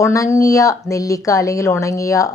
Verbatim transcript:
ഉണങ്ങിയ നെല്ലിക്ക അല്ലെങ്കിൽ ഉണങ്ങിയ